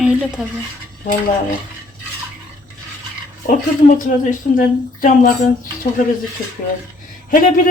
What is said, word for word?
Öyle tabii. Vallahi. Oturdum o sırada üstünden camlardan sofra bezi çekiyorum. Hele bir